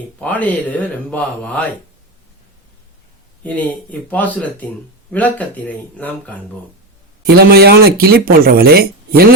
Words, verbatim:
பாடேலோர் எம்பாவாய். இனி இப்பாசுரத்தின் விளக்கத்தினை நாம் காண்போம். இளமையான கிளி போன்றவளே, என்ன